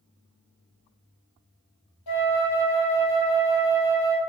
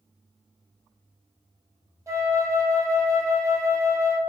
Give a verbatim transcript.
(no speech)